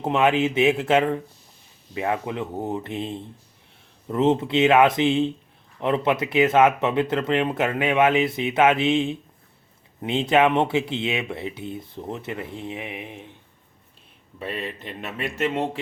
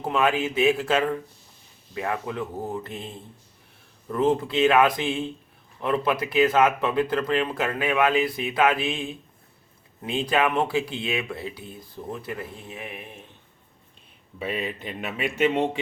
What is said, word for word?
कुमारी देख कर व्याकुल हो उठी। रूप की राशि और पति के साथ पवित्र प्रेम करने वाली सीता जी नीचा मुख किए बैठी सोच रही हैं। बैठ नमित मुख